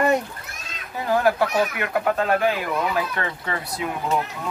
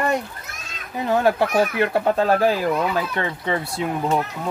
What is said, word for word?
Ay, ano, nagpa-coiffure ka pa talaga eh. Oh, may curve-curves yung buhok mo.